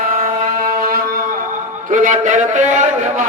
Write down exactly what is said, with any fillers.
तुला करतो